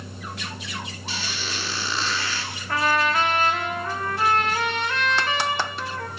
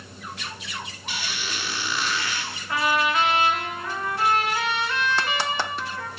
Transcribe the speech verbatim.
(no speech)